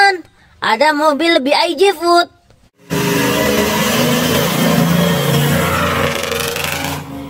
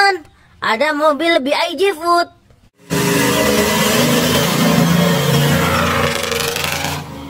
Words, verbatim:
Ada mobil B I G Food.